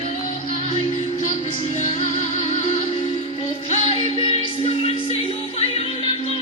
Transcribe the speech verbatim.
(no speech)